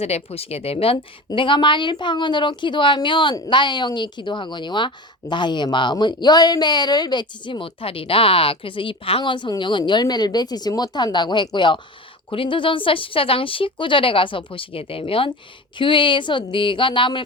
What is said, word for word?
에 보시게 되면 내가 만일 방언으로 기도하면 나의 영이 기도하거니와 나의 마음은 열매를 맺히지 못하리라. 그래서 이 방언 성령은 열매를 맺히지 못한다고 했고요. 고린도전서 십사 장 십구 절에 가서 보시게 되면 교회에서 네가 남을